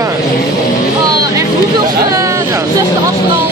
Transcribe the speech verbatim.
Uh, echt hoeveel uh, ja. Zesde afstand?